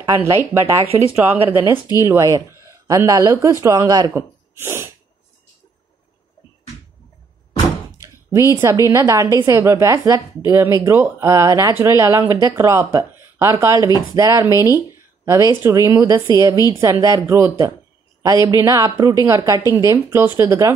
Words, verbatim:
And light but actually stronger then steel wire. அந்த அளவுக்கு ஸ்ட்ராங்காக இருக்கும். Weeds அப்படின்னா the undesirable plants that uh, may grow uh, naturally along with the crop are called weeds. There are many uh, ways to remove the weeds and their growth. அது எப்படின்னா uprooting or cutting them close to the ground.